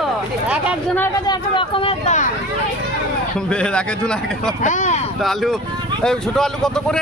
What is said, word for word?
এক একজনের কাছে এক রকমের দাম। এক একজন এক রকম। আলু ছোট আলু কত করে?